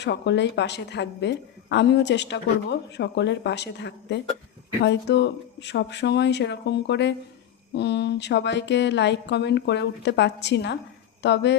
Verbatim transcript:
সকলেই পাশে থাকবে। আমিও চেষ্টা করব সকলের পাশে থাকতে। হয়তো সব সময় সেরকম করে সবাইকে লাইক কমেন্ট করে উঠতে পারছি না, তবে